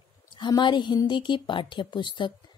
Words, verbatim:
हमारी हिंदी की पाठ्य पुस्तक